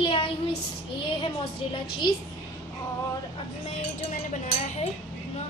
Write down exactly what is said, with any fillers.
ले आई हूँ, ये है मोज़रेला चीज़। और अब मैं जो मैंने बनाया है ना